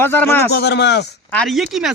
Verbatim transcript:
বাজার মাছ বাজার মাছ আর ইয়ে কি মাছ